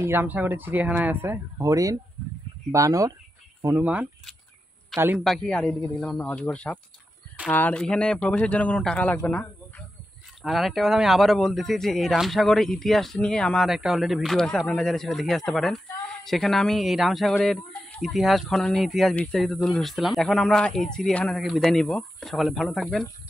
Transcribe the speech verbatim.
রামসাগরের চিড়িয়াখানায় আছে হরিণ, বানর, হনুমান, কালিম পাখি, আর এদিকে দেখলাম আমরা অজগর সাপ। আর এখানে প্রবেশের জন্য কোনো টাকা লাগবে না। আর আরেকটা কথা আমি আবারও বলতেছি যে এই রামসাগরের ইতিহাস নিয়ে আমার একটা অলরেডি ভিডিও আছে, আপনারা যারা সেটা দেখে আসতে পারেন। সেখানে আমি এই রামসাগরের ইতিহাস, খননের ইতিহাস বিস্তারিত তুলে ধরছিলাম। এখন আমরা এই চিড়িয়াখানা থেকে বিদায় নিব। সকালে ভালো থাকবেন।